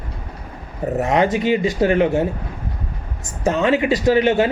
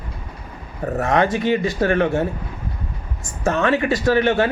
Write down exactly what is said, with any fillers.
రాజకీయ డిక్షనరీలో కానీ స్థానిక డిక్షనరీలో కానీ